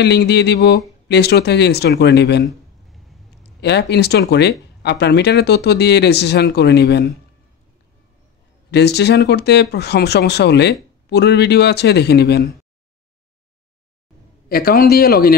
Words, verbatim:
Link দিয়ে দিব, play store থেকে ইনস্টল করে নেবেন। অ্যাপ ইনস্টল করে আপনার মিটারের তথ্য দিয়ে রেজিস্ট্রেশন করে নেবেন। রেজিস্ট্রেশন করতে সমস্যা হলে পুরো ভিডিও আছে, দেখে নেবেন। অ্যাকাউন্ট দিয়ে লগ ইন